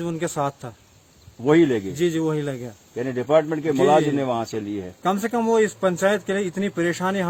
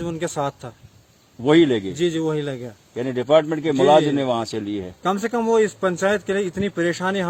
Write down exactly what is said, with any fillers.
उनके साथ था, वही ले गए? जी जी वही ले गया। यानी डिपार्टमेंट के मुलाजिम ने वहाँ से ली है। कम से कम वो इस पंचायत के लिए इतनी परेशानी